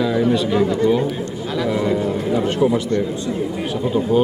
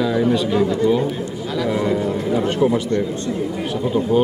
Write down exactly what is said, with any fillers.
Είναι συγκινητικό. Να βρισκόμαστε σε αυτό το χώρο.